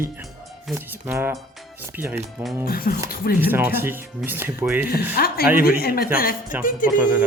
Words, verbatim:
Lotissement, Spirit Bomb, Crystal Antique, Mystère Poé. Ah, elle m'a dit, elle m'a dit,